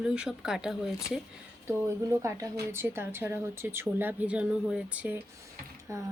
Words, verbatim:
এগুলোই সব কাটা হয়েছে। তো এগুলো কাটা হয়েছে, তাছাড়া হচ্ছে ছোলা ভেজানো হয়েছে,